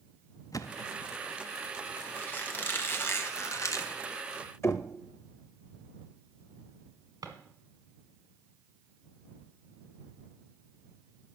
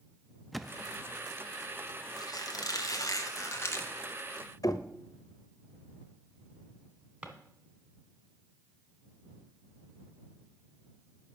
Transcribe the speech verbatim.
(no speech)